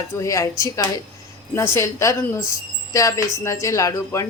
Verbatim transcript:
जो हे ऐच्छिक आहे, नसेल तर नुसत्या बेसनाचे लाडू पण